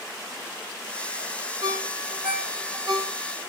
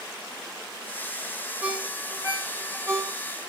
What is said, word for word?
(no speech)